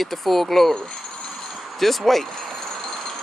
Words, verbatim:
Get the full glory. Just wait.